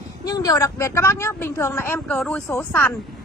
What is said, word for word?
Nhưng điều đặc biệt các bác nhé, bình thường là em cờ đuôi số sàn